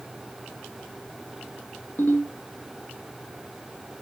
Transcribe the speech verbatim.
(no speech)